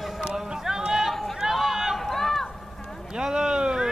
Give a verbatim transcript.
Yellow!